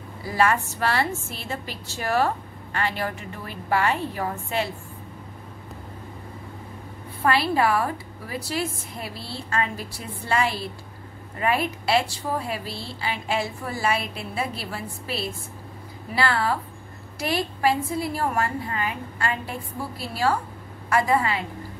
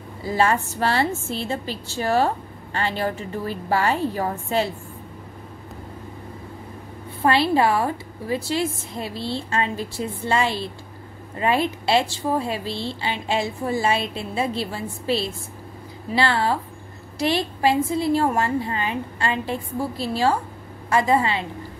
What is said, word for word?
Last one, see the picture and you have to do it by yourself. Find out which is heavy and which is light. Write H for heavy and L for light in the given space. Now, take pencil in your one hand and textbook in your other hand.